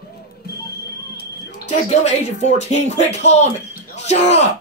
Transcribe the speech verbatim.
Dadgummit, Agent fourteen, quit calling me! Shut up!